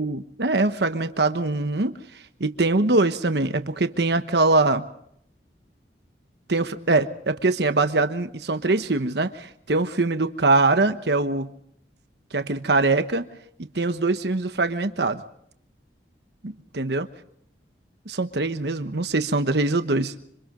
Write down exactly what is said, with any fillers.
É, o Fragmentado um e tem o dois também. É porque tem aquela. Tem o, é, é porque assim, é baseado em. São três filmes, né? Tem o filme do cara, que é o. Que é aquele careca, e tem os dois filmes do Fragmentado. Entendeu? São três mesmo? Não sei se são três ou dois.